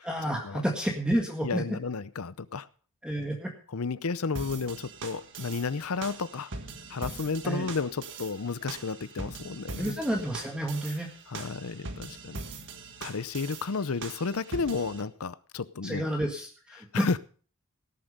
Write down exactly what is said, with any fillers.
ああ、確かにね、そこは嫌にならね。ないかとか、ええ。コミュニケーションの部分でもちょっと、何々ハラとか、ハラスメントの部分はい。でもちょっと難しくなってきてますもんね。うるさくなってますよね、ほんとにね。はい、確かに。彼氏いる、彼女いる、それだけでもなんかちょっとね。セクハラです。